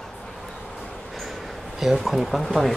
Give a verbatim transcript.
에어컨이 빵빵해.